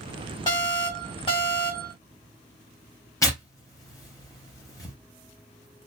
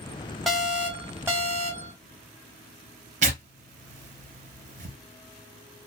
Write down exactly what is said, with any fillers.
(no speech)